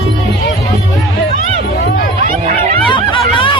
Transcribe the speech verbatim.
เอาเลย